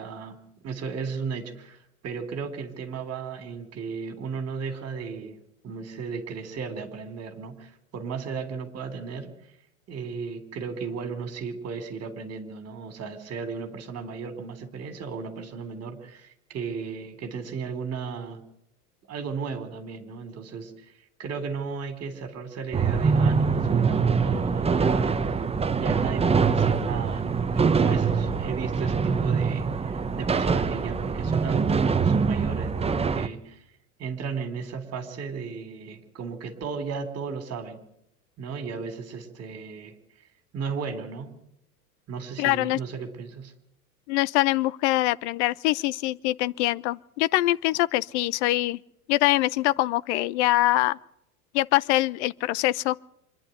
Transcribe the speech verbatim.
Ah, eso, eso es un hecho. Pero creo que el tema va en que uno no deja de, como dice, de crecer, de aprender, ¿no? Por más edad que uno pueda tener, eh, creo que igual uno sí puede seguir aprendiendo, ¿no? O sea, sea de una persona mayor con más experiencia o una persona menor que, que te enseñe alguna, algo nuevo también, ¿no? Entonces, creo que no hay que cerrarse a la idea de, ah, no, soy una persona adulta, ya nadie me puede decir nada, ¿no? Porque a veces he visto ese tipo de, de personas que ya porque son adultos o son mayores, como que entran en esa fase de como que todo ya todo lo saben, ¿no? Y a veces este no es bueno, ¿no? No sé Claro, si, no, no sé qué piensas. no están en búsqueda de aprender. Sí, sí, sí, sí, te entiendo. Yo también pienso que sí, soy, yo también me siento como que ya, ya pasé el, el proceso